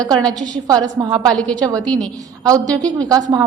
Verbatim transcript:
करण्याची शिफारस महापालिकेच्या वतीने औद्योगिक विकास